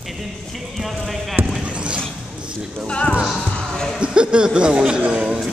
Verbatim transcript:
And then kick the other leg back with it. Shit, that was ah. wrong. That was wrong.